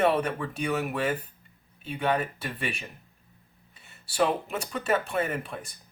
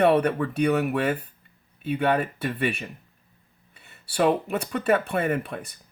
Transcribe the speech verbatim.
know that we're dealing with, you got it, division. So let's put that plan in place.